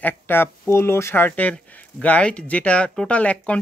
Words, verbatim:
একটা পোলো শার্টের গাইড, যেটা টোটাল এক